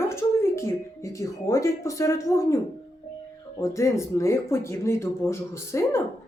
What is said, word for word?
трьох чоловіків, які ходять посеред вогню. Один з них подібний до Божого Сина,